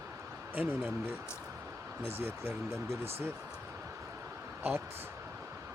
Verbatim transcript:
en önemli meziyetlerinden birisi at